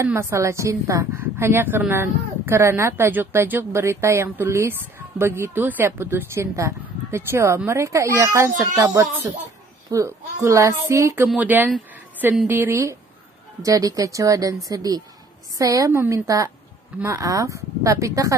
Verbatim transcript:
masalah cinta hanya karena karena tajuk-tajuk berita yang tulis begitu saya putus cinta. Kecewa, mereka iakan serta buat spekulasi kemudian sendiri jadi kecewa dan sedih. Saya meminta maaf, tapi tak